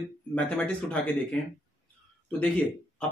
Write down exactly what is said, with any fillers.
mathematics उठा के देखें तो देखिए